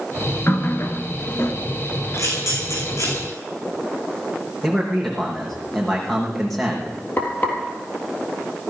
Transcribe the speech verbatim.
They were agreed upon this, and by common consent,